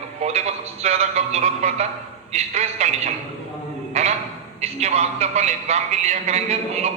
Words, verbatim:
पौधे को सबसे ज्यादा कब जरूरत पड़ता है? स्ट्रेस कंडीशन, है ना। इसके बाद से अपन एग्जाम भी लिया करेंगे, तुम लोग